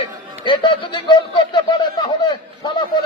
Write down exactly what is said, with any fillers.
এটা যদি গোল করতে পারে তাহলে ফলাফল